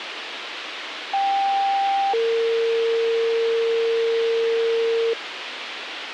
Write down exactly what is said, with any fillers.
(no speech)